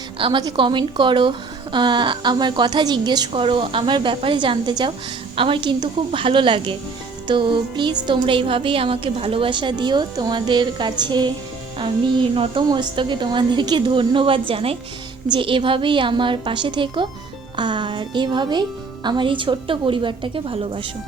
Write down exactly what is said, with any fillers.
আমাকে কমেন্ট করো, আমার কথা জিজ্ঞেস করো, আমার ব্যাপারে জানতে চাও, আমার কিন্তু খুব ভালো লাগে। তো প্লিজ তোমরা এইভাবেই আমাকে ভালোবাসা দিও। তোমাদের কাছে আমি নতমস্তকে তোমাদেরকে ধন্যবাদ জানাই যে এভাবেই আমার পাশে থেকো আর এভাবেই আমার এই ছোট্ট পরিবারটাকে ভালোবাসো।